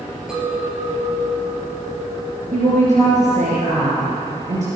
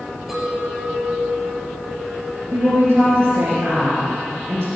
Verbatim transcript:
Your regards say I, and